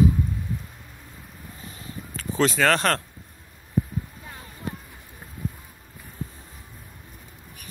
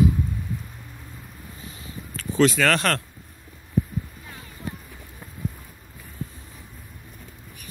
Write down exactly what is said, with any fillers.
Вкусняха.